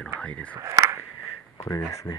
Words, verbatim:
の入れそう。これですね。